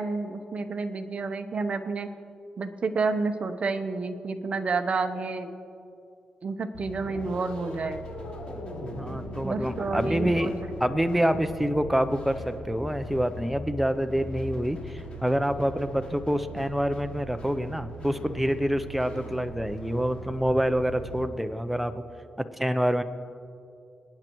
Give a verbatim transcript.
हम उसमें इतने बिजी हो गए कि हमें अपने बच्चे का हमने सोचा ही नहीं है कि इतना ज्यादा आगे इन सब चीजों में इन्वॉल्व हो जाए। हाँ तो बस मतलब तो अभी यही भी सोच रहे अभी भी आप इस चीज़ को काबू कर सकते हो, ऐसी बात नहीं है, अभी ज़्यादा देर नहीं हुई। अगर आप अपने बच्चों को उस एनवायरनमेंट में रखोगे ना तो उसको धीरे धीरे उसकी आदत लग जाएगी, वो मतलब मोबाइल वगैरह छोड़ देगा अगर आप अच्छे एनवायरनमेंट